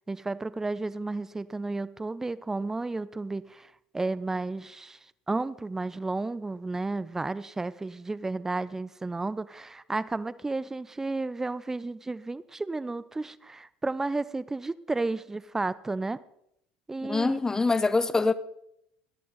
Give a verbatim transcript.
A gente vai procurar, às vezes, uma receita no YouTube, e como o YouTube é mais amplo, mais longo, né? Vários chefes de verdade ensinando, acaba que a gente vê um vídeo de vinte minutos para uma receita de três, de fato, né? E Uhum, mas é gostoso.